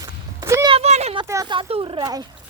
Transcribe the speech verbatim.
Silleen vanhemmat jotain turreja.